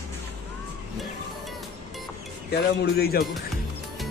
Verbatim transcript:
त्याला मुड़ गई जब